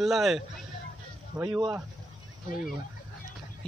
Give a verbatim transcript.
Lai, where you are? Where you are?